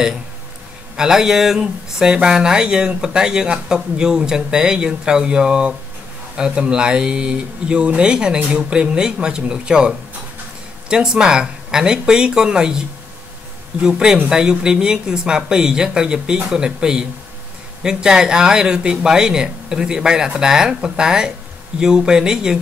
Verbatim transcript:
à lấy dương c ba nái dương có tay dương ắt tục du chân tế dương trâu vô tầm lại du ní hay là du prim ní mà chùm được trôi chân mà anh ấy pi con này du prim tay du prim nhưng cứ mà pi chứ tao giờ pi con này pi nhưng trai áo rư tị bay nè rư tị bay là đá con tay du pe ní dương